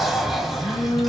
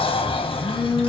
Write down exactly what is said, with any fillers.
(no speech)